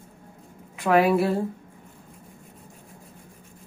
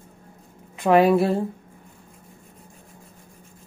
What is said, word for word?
triangle,